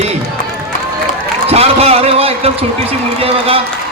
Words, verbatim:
चार धाव. अरे वा, एकदम छोटीशी मुलगी आहे बघा.